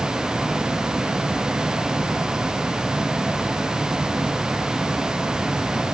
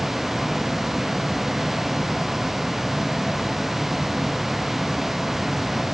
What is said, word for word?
(no speech)